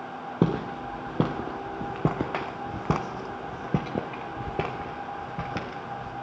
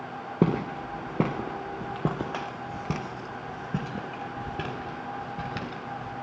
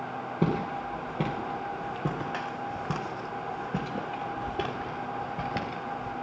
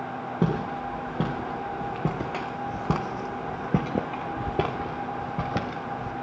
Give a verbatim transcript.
(no speech)